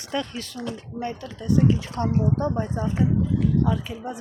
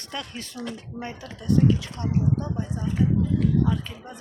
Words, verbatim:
Այստեղ հիսուն մետր տեսեք ինչքան մոտ է, բայց արդեն արգելված